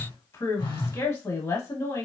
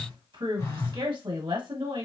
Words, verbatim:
proved scarcely less annoying